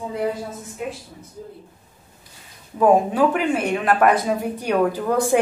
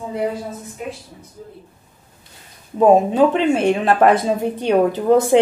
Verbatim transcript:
responder as nossas questões do livro. Bom, no primeiro, na página vinte e oito, você